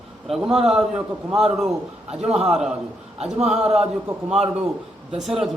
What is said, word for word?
రఘుమహారాజు యొక్క కుమారుడు అజమహారాజు, అజమహారాజు యొక్క కుమారుడు దశరథుడు.